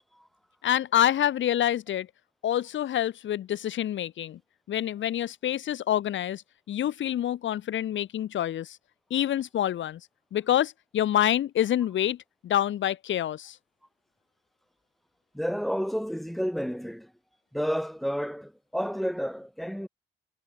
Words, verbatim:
And I have realized it also helps with decision making. When when your space is organized, you feel more confident making choices, even small ones, because your mind isn't weighed down by chaos. There are also physical benefit. Dust, dirt, or clutter can